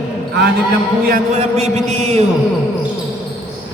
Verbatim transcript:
Anim lang po yan, walang bibitiw.